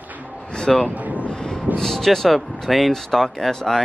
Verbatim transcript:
So it's just a plain stock S I.